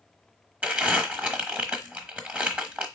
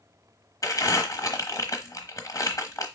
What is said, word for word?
(no speech)